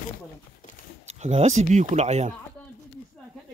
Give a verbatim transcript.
هذا سي بي كل عيان